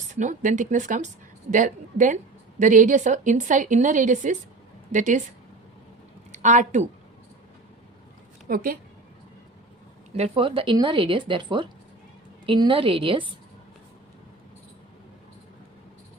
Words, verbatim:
no, then thickness comes. There, then the radius of inside inner radius is, that is R two. Okay. Therefore, the inner radius, therefore, inner radius